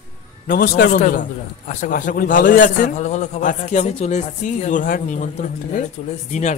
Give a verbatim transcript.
नमस्कार बंधुरा आशा करी भालोई आছেন। আজকে আমি চলে এসেছি জোরহাট নিমন্ত্রণ হোটেলে ডিনার